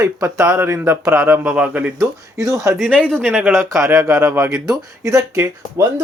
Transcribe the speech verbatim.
ಇಪ್ಪತ್ತಾರರಿಂದ ಪ್ರಾರಂಭವಾಗಲಿದ್ದು ಇದು ಹದಿನೈದು ದಿನಗಳ ಕಾರ್ಯಾಗಾರವಾಗಿದ್ದು ಇದಕ್ಕೆ ಒಂದು